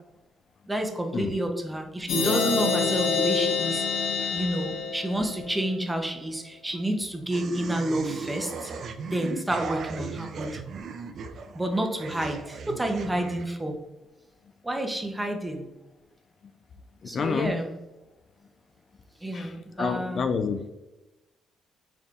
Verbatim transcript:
That is completely up to her. If she doesn't love herself the way she is, you know, she wants to change how she is, she needs to gain inner love first, then start working on her body. But not to hide. What are you hiding for? Why is she hiding? I So don't know. yeah, you know, How, that uh was it.